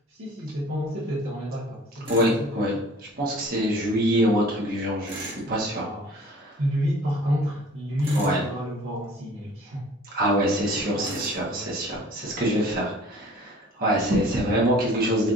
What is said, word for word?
Si, si, c'est pendant cet été, on est d'accord. C'est pendant Oui, cet été. oui. Je pense que c'est juillet ou un truc du genre, je, je suis pas sûr. Ah. Lui, par contre, lui, il Ouais. faudra le voir en ciné, lui. Ah ouais, c'est sûr, c'est sûr, c'est sûr. C'est ce que je vais faire. Ouais, c'est c'est vraiment quelque chose